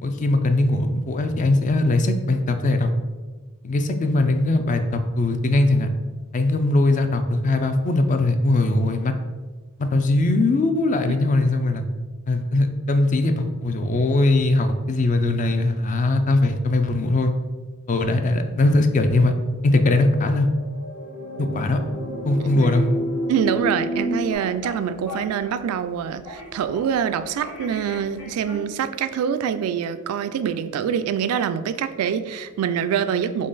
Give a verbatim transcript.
Mỗi khi mà cần đi ngủ muộn ấy, thì anh sẽ lấy sách bài tập ra để đọc những cái sách liên quan đến ờ, bài tập từ tiếng Anh chẳng hạn. Anh cứ lôi ra đọc được hai ba phút là bắt đầu thấy ôi ôi mắt mắt nó díu lại với nhau này, xong rồi là à, tâm trí thì bảo ôi dồi ôi học cái gì vào giờ này hả, tao phải cho mày buồn ngủ thôi. Ờ đấy đấy, đấy. Nó sẽ kiểu như vậy. Anh thấy cái đấy là khá là hiệu quả đó, không không đùa đâu. Ừ, đúng rồi, em thấy ờ, chắc là mình cũng phải nên bắt đầu ờ, thử ờ, đọc sách, ờ, xem sách các thứ thay vì ờ, coi thiết bị điện tử đi. Em nghĩ đó là một cái cách để mình ờ, rơi vào giấc ngủ